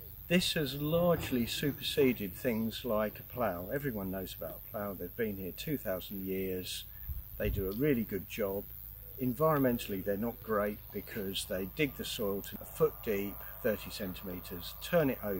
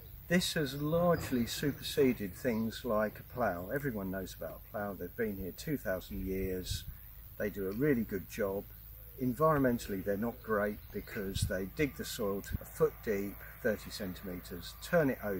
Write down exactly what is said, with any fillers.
This has largely superseded things like a plough. Everyone knows about a plough. They've been here two thousand years. They do a really good job. Environmentally, they're not great because they dig the soil to a foot deep, thirty centimetres, turn it over